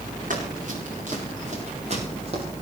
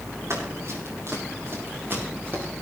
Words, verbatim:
(no speech)